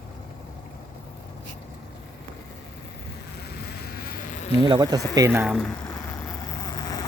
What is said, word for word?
นี้เราก็จะสเปรย์น้ำ